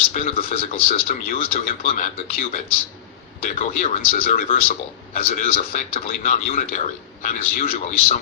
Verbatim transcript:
spin of the physical system used to implement the qubits. Decoherence is irreversible, as it is effectively non-unitary, and is usually some